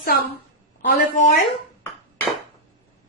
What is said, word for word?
some olive oil,